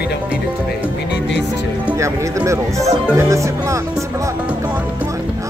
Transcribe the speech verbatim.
We don't need it to be. We need these two. Yeah, we need the middles. And the super lock, super lock. Come on, come on.